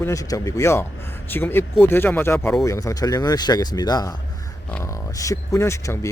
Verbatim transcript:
구 년식 장비고요. 지금 입고되자마자 바로 영상 촬영을 시작했습니다. 어, 십구 년식 장비